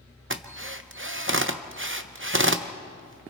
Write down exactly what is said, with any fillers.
(no speech)